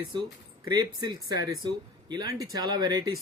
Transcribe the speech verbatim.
crepe silk saris ఇలాంటి చాలా varieties